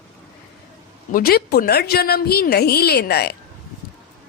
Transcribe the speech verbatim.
मुझे पुनर्जन्म ही नहीं लेना है।